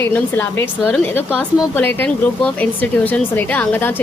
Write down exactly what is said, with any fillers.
இன்னும் சில அப்டேட்ஸ் வரும். ஏதோ காஸ்மோபாலிட்டன் குரூப் ஆஃப் இன்ஸ்டிடியூஷன் சொல்லிட்டு அங்கதான்